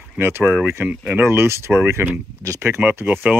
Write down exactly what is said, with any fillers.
You know, to where we can, and they're loose to where we can just pick them up to go fill them.